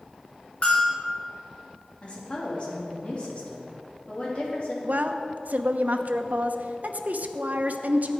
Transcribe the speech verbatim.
I suppose under the new system. But what difference it... Well, said William after a pause, let's be squires and